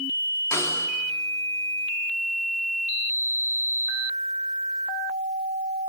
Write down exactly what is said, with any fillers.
(no speech)